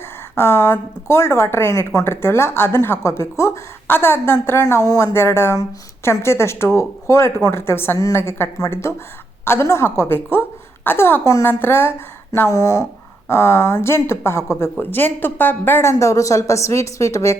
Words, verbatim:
Cold water ಏನು ಇಟ್ಕೊಂಡಿರ್ತೀವಲ್ಲ ಅದನ್ನು ಹಾಕ್ಕೋಬೇಕು. ಅದಾದ ನಂತರ ನಾವು ಒಂದೆರಡು ಚಮಚದಷ್ಟು ಹೋಳು ಇಟ್ಕೊಂಡಿರ್ತೀವಿ ಸಣ್ಣಗೆ ಕಟ್ ಮಾಡಿದ್ದು, ಅದನ್ನು ಹಾಕ್ಕೋಬೇಕು. ಅದು ಹಾಕೊಂಡ ನಂತರ ನಾವು ಜೇನುತುಪ್ಪ ಹಾಕ್ಕೋಬೇಕು. ಜೇನುತುಪ್ಪ ಬೇಡ ಅಂದವರು ಸ್ವಲ್ಪ ಸ್ವೀಟ್ ಸ್ವೀಟ್ ಬೇಕು